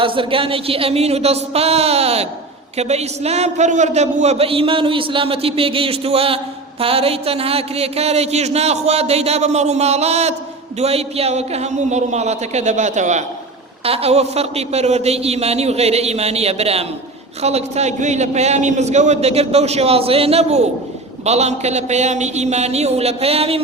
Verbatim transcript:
بازرگانێکی ئەمین و دەستپاک کە بە ئیسلام پەروەردە بووە، بە ئیمان و ئیسلامەتی پێگەیشتووە، پارەی تەنها کرێکارێکیش ناخوا دەیدا بە مەڕووماڵات، دوایی پیاوەکە هەموو مەڕووماڵاتەکە دەباتەوە. ئەوە فەرقی پەروەردەی ئیمانی و غەیرە ئیمانیە برام. خەڵک تا گوێی لە پەیامی مزگەوت دەگرت بەو شێوازەیە نەبوو، بەڵام کە لە پەیامی ئیمانی و لە پەیامی